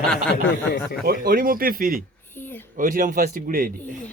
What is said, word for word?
Oli mu P three? Yeah. Otira mu first grade? Yeah.